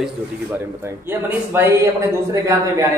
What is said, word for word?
इस धोती के बारे में बताएं। ये मनीष भाई अपने दूसरे बयान में बयान